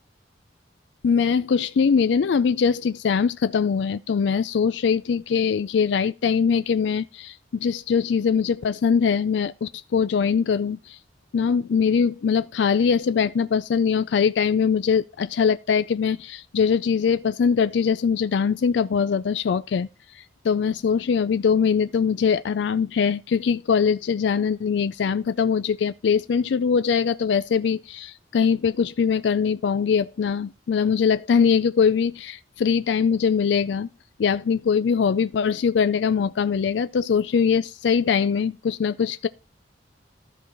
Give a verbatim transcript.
मैं कुछ नहीं, मेरे ना अभी जस्ट एग्जाम्स खत्म हुए हैं, तो मैं सोच रही थी कि ये राइट टाइम है कि मैं जिस जो चीज़ें मुझे पसंद है मैं उसको ज्वाइन करूँ ना। मेरी मतलब खाली ऐसे बैठना पसंद नहीं, और खाली टाइम में मुझे अच्छा लगता है कि मैं जो जो चीज़ें पसंद करती हूँ, जैसे मुझे डांसिंग का बहुत ज़्यादा शौक है। तो मैं सोच रही हूँ अभी दो महीने तो मुझे आराम है, क्योंकि कॉलेज से जाना नहीं है, एग्जाम खत्म हो चुके हैं, प्लेसमेंट शुरू हो जाएगा तो वैसे भी कहीं पे कुछ भी मैं कर नहीं पाऊंगी अपना। मतलब मुझे लगता नहीं है कि कोई भी फ्री टाइम मुझे मिलेगा या अपनी कोई भी हॉबी परस्यू करने का मौका मिलेगा, तो सोच रही हूँ ये सही टाइम है कुछ ना कुछ कर।